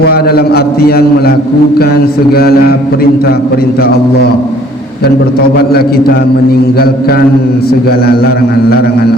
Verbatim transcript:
dalam artian melakukan segala perintah-perintah Allah, dan bertobatlah kita meninggalkan segala larangan-larangan